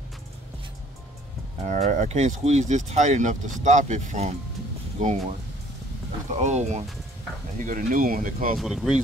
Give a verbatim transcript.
Alright, I can't squeeze this tight enough to stop it from going. That's the old one. And here go the new one that comes with a grease